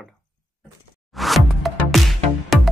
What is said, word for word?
(no speech)